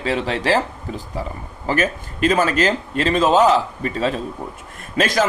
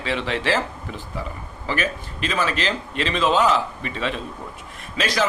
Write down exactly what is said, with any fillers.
పేరుతో అయితే పిలుస్తారన్నమాట. ఓకే, ఇది మనకి ఎనిమిదవ బిట్గా చదువుకోవచ్చు. నెక్స్ట్